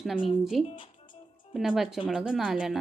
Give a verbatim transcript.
കഷ്ണം ഇഞ്ചി, പിന്നെ പച്ചമുളക് നാലെണ്ണം.